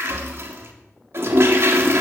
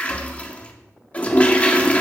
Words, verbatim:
(no speech)